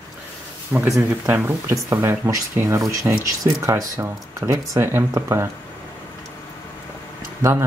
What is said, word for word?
Магазин Viptime точка ру представляет мужские наручные часы Casio, коллекция эм тэ пэ. Данная